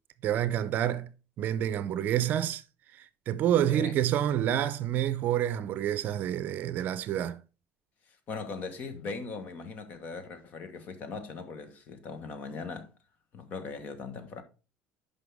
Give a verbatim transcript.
Te va a encantar. Venden hamburguesas. Te puedo decir que Sí. son las mejores hamburguesas de, de- de la ciudad. Bueno, cuando decís vengo, me imagino que te debes referir que fuiste anoche, ¿no? Porque si estamos en la mañana, no creo que hayas ido tan temprano.